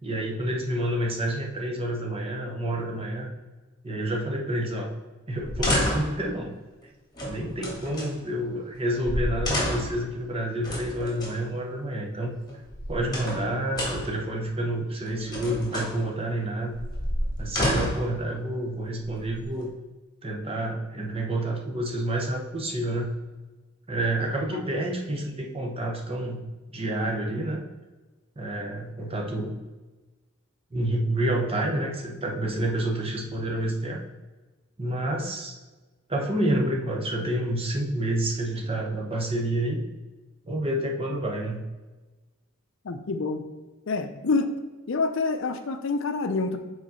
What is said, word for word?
E aí quando eles me mandam mensagem é três horas da manhã, uma hora da manhã, e aí eu já falei pra eles, ó, eu tô aqui não. Nem tem como eu resolver nada com vocês aqui no Brasil três horas da manhã, uma hora da manhã. Então, pode mandar, o telefone fica no silencioso, não vai incomodar nem nada. Assim que eu acordar, eu vou, vou responder e vou tentar entrar em contato com vocês o mais rápido possível, né? É, acaba que perde, porque a gente não tem contato tão diário ali, né? É, contato em real time, né? Que você está conversando e a pessoa está te respondendo ao mesmo tempo. Mas tá fluindo por enquanto. Já tem uns cinco meses que a gente está na parceria aí. Vamos ver até quando vai, né? Ah, que bom. É, eu até acho que eu até encararia um